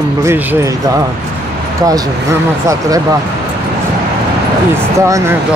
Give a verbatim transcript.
bliže i da kažem, nama sad treba iz Stane do